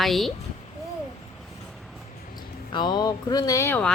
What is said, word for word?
아이? 어, 그러네.